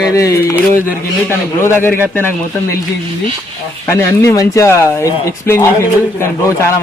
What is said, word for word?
ఇది ఈ రోజు దొరికింది. కానీ బ్రో దగ్గరికి వస్తే నాకు మొత్తం తెలిసేసింది. కానీ అన్ని మంచిగా ఎక్స్ప్లెయిన్ చేసింది. కానీ బ్రో చాలా